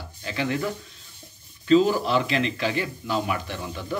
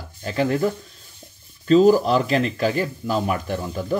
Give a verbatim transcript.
ಯಾಕಂದರೆ ಇದು ಪ್ಯೂರ್ ಆರ್ಗ್ಯಾನಿಕ್ಕಾಗಿ ನಾವು ಮಾಡ್ತಾ ಇರುವಂಥದ್ದು.